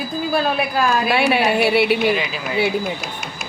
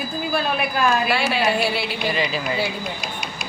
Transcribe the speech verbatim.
तुम्ही बनवलंय का? नाही नाही, हे रेडीमेड रेडीमेड रेडीमेड